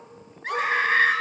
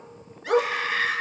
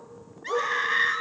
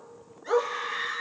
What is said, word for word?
(no speech)